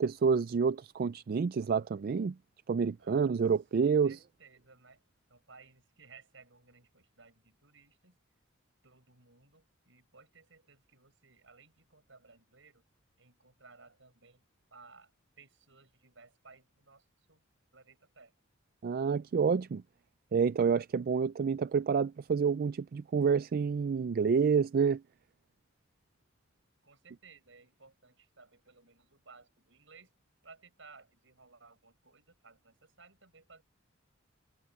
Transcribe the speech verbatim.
pessoas de outros continentes lá também? Tipo americanos, Com europeus? certeza, né? São países que recebem uma grande quantidade de turistas, todo mundo, e pode ter certeza que você, além de encontrar brasileiros, encontrará também ah, pessoas de diversos países do nosso planeta Terra. Ah, que ótimo. É, então eu acho que é bom eu também estar preparado para fazer algum tipo de conversa em inglês, né? Com certeza, é importante saber pelo menos o básico do inglês para tentar desenrolar alguma coisa, caso necessário, e também fazer